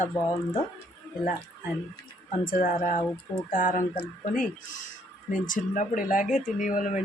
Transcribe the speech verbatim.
బాగుందో ఇలా పంచదార ఉప్పు కారం కలుపుకొని నేను చిన్నప్పుడు ఇలాగే తినేవాళ్ళం.